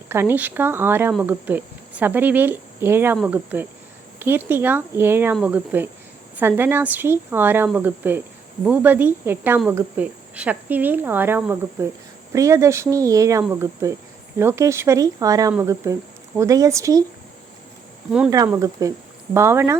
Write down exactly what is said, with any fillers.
கனிஷ்கா ஆறாம் வகுப்பு, சபரிவேல் ஏழாம் வகுப்பு, கீர்த்திகா ஏழாம் வகுப்பு, சந்தனாஸ்ரீ ஆறாம் வகுப்பு, பூபதி எட்டாம் வகுப்பு, சக்திவேல் ஆறாம் வகுப்பு, பிரியதர்ஷினி ஏழாம் வகுப்பு, லோகேஸ்வரி ஆறாம் வகுப்பு, உதயஸ்ரீ மூன்றாம் வகுப்பு, பாவனா